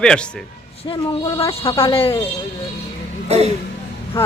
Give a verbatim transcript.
কবে আসছে? সে মঙ্গলবার সকালে